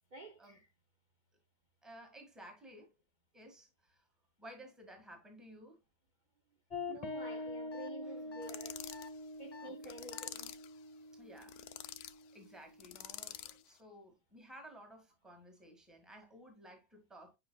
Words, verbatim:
right? Um, uh, exactly. Yes. Why does that happen to you? No idea. Brain is weird. It thinks Okay. anything. Yeah, exactly. No. So we had a lot of conversation. I would like to talk